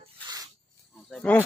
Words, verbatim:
Oh.